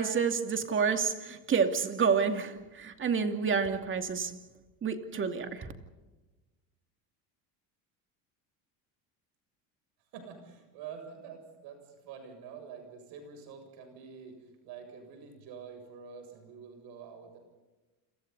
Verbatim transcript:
Crisis discourse keeps going. I mean, we are in a crisis. We truly are. Well, that's that's funny, no? Like the same result can be like a really joy for us, and we will go out